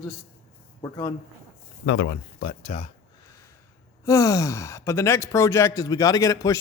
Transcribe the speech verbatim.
just work on another one. But uh, but the next project is we got to get it pushed